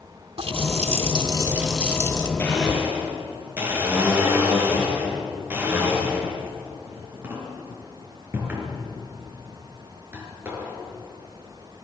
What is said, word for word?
(no speech)